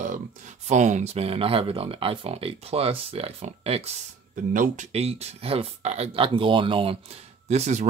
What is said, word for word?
um, phones, man. I have it on the iPhone eight Plus, the iPhone X, the Note eight. I have I, I can go on and on. This is